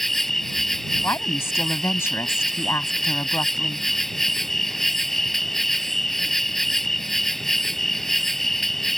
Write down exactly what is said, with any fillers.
Why are you still adventurous? He asked her abruptly.